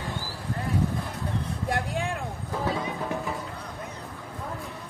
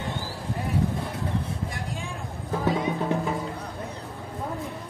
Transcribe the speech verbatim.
¿Ya vieron?